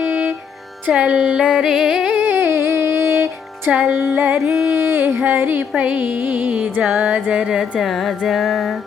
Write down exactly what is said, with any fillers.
చల్లరే చల్లరే హరిపై జాజర Jaja